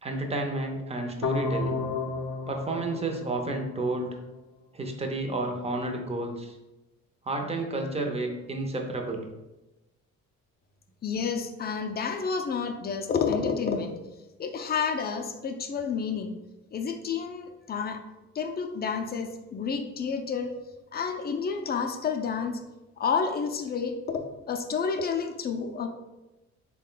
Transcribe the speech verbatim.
entertainment, and storytelling. Performances often told history or honored goals. Art and culture were inseparable. Yes, and dance was not just entertainment, it had a spiritual meaning. Egyptian ta- temple dances, Greek theater, and Indian classical dance all illustrate a storytelling through a